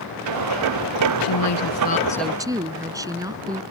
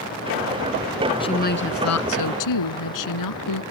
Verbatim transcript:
She might have thought so too, had she not been